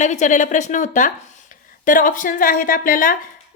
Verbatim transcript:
विचारलेला प्रश्न होता. तर ऑप्शन्स आहेत आपल्याला